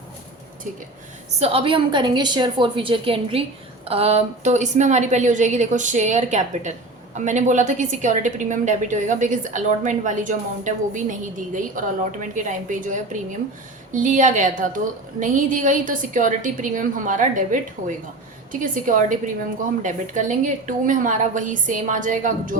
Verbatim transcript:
ठीक है। सो so, अभी हम करेंगे शेयर फोर फीचर की एंट्री। uh, तो इसमें हमारी पहली हो जाएगी, देखो शेयर कैपिटल। अब मैंने बोला था कि सिक्योरिटी प्रीमियम डेबिट होएगा बिकॉज अलॉटमेंट वाली जो अमाउंट है वो भी नहीं दी गई, और अलॉटमेंट के टाइम पे जो है प्रीमियम लिया गया था तो नहीं दी गई, तो सिक्योरिटी प्रीमियम हमारा डेबिट होएगा। ठीक है, सिक्योरिटी प्रीमियम को हम डेबिट कर लेंगे। टू में हमारा वही सेम आ जाएगा जो